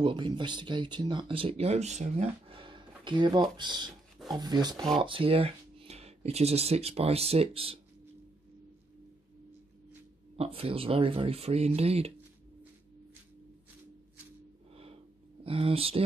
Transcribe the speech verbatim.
We'll be investigating that as it goes. So yeah, gearbox, obvious parts here. It is a six by six. That feels very, very free indeed. Uh, steer